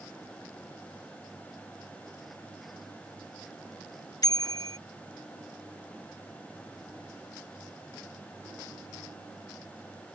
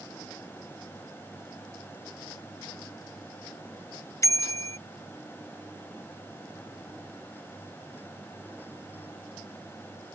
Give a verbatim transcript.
(no speech)